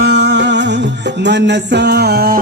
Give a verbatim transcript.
మనసా